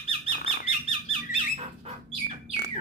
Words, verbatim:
(no speech)